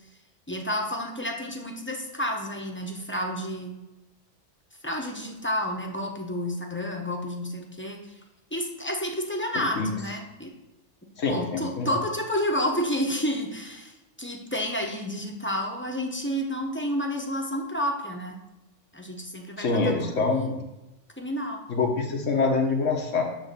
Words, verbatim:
E ele tava falando que ele atende muitos desses casos aí, né, de fraude, fraude digital, né, golpe do Instagram, golpe de não sei o quê. E é sempre estelionato, né? E, sim, pô, sim, todo tipo de golpe que, que, que tem aí digital, a gente não tem uma legislação própria, né? A gente sempre vai sim, eles estão... criminal. Os golpistas estão nadando de braçada.